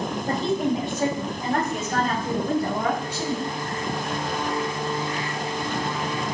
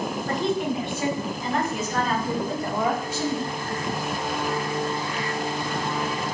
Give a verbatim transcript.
But he's in there, certainly, unless he has gone out through the window or up the chimney.